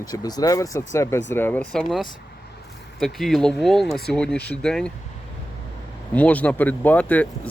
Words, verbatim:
Чи без реверса, це без реверса в нас. Такий ловол на сьогоднішній день можна придбати